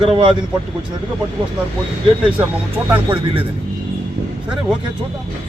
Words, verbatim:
ఉగ్రవాదిని పట్టుకొచ్చినట్టుగా పట్టుకొస్తున్నారు police. గేట్లు వేసారు, మమ్మల్ని చూడటానికి కూడా వీలేదని. సరే ఓకే చూద్దాం.